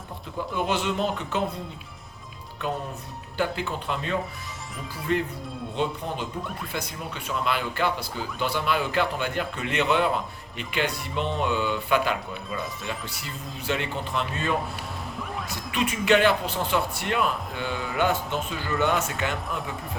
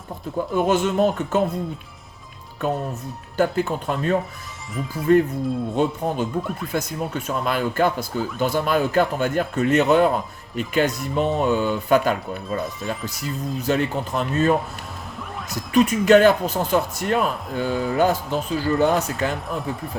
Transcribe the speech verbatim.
n'importe quoi. Heureusement que quand vous, quand vous tapez contre un mur, vous pouvez vous reprendre beaucoup plus facilement que sur un Mario Kart, parce que dans un Mario Kart, on va dire que l'erreur est quasiment euh, fatale, quoi. Voilà, c'est-à-dire que si vous allez contre un mur, c'est toute une galère pour s'en sortir. Euh, là, dans ce jeu-là, c'est quand même un peu plus facile.